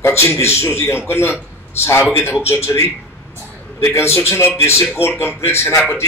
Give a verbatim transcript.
Kaching district yam kana sabagi thabuk chachari. The construction of district court complex Senapati